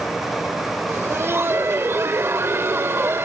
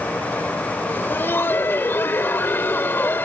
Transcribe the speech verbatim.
(no speech)